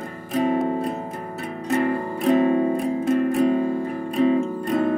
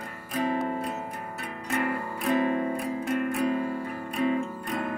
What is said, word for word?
(no speech)